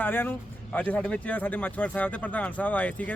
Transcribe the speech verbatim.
ਸਾਰਿਆਂ ਨੂੰ ਅੱਜ ਸਾਡੇ ਵਿੱਚ ਸਾਡੇ ਮੱਛਵਾੜਾ ਸਾਹਿਬ ਦੇ ਪ੍ਰਧਾਨ ਸਾਹਿਬ ਆਏ ਸੀਗੇ